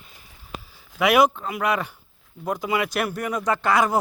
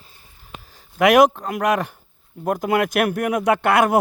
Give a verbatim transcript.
যাই হোক আমরা বর্তমানে চ্যাম্পিয়ন অফ দ্য কার্ভ